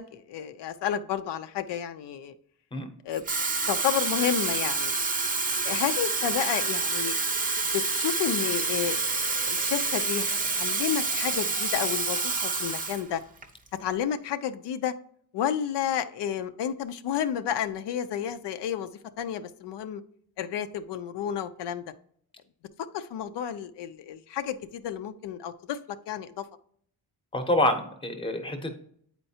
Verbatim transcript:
آآ أسألك برضه على حاجة يعني إمم. آآ تعتبر مهمة يعني، هل أنت بقى يعني بتشوف إن آآ الشركة دي هتعلّمك حاجة جديدة أو الوظيفة في المكان ده هتعلّمك حاجة جديدة والّا آآ أنت مش مهم بقى إن هي زيّها زي أي وظيفة تانية، بس المهم الراتب والمرونة والكلام ده؟ بتفكّر في موضوع ال ال الحاجة الجديدة اللي ممكن أو تضيف لك يعني إضافة؟ آه طبعًا، آآ حتّة